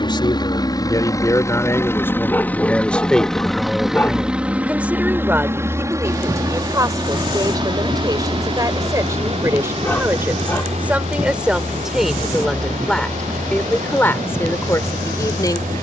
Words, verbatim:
receiver, yet he dared not anger this woman who had his fate in the hollow of her hand. Considering Rodney, he believed it to be impossible to gauge the limitations of that essentially British intelligence. Something as self-contained as a London flat, vividly collapsed in the course of the evening,